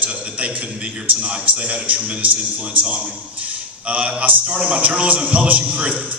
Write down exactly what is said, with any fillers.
that they couldn't be here tonight because they had a tremendous influence on me. Uh, I started my journalism and publishing career